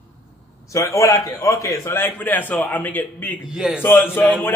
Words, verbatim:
So all okay, okay. So like for there, so I make it big. Yes. So so.